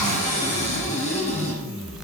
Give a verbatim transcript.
(no speech)